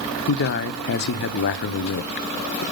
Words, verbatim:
He died as he had latterly lived.